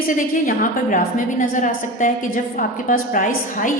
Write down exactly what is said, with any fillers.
इसे देखिए यहाँ पर ग्राफ में भी नजर आ सकता है कि जब आपके पास प्राइस हाई